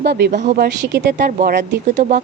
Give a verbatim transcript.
বা বিবাহবার্ষিকীতে তার বরাদ্দকৃত বা